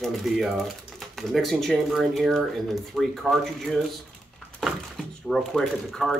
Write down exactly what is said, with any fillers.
going to be uh, the mixing chamber in here, and then three cartridges. Just real quick at the card